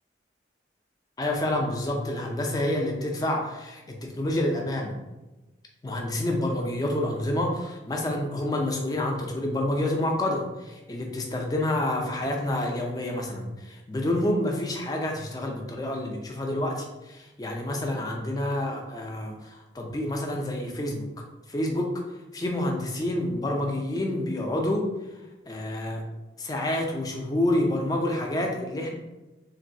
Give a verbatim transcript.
أيوه فعلًا بالضبط، الهندسة هي اللي بتدفع التكنولوجيا للأمام. مهندسين البرمجيات والأنظمة مثلًا هم المسؤولين عن تطوير البرمجيات المعقدة اللي بتستخدمها في حياتنا اليومية مثلًا، بدونهم ما فيش حاجة هتشتغل بالطريقة اللي بنشوفها دلوقتي. يعني مثلًا عندنا آآ تطبيق مثلًا زي فيسبوك، فيسبوك فيه مهندسين برمجيين بيقعدوا آآ ساعات وشهور يبرمجوا الحاجات اللي إحنا